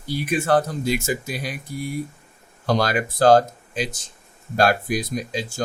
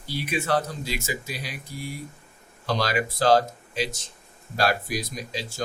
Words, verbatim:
ई के साथ हम देख सकते हैं कि हमारे साथ एच बैक फेस में एच